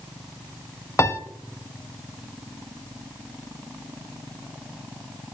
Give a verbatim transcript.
(no speech)